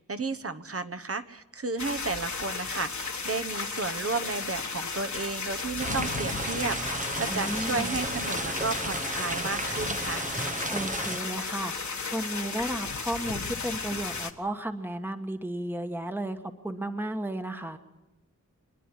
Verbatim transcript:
และที่สำคัญนะคะคือให้แต่ละคนนะคะได้มีส่วนร่วมในแบบของตัวเองโดยที่ไม่ต้องเปรียบเทียบและจะช่วยให้สนุกและก็ผ่อนคลายมากขึ้นค่ะโอเคเลยค่ะวันนี้ได้รับข้อมูลที่เป็นประโยชน์แล้วก็คำแนะนำดีๆเยอะแยะเลยขอบคุณมากๆเลยนะคะ